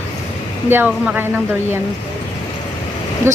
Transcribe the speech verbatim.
Hindi ako kumakain ng durian.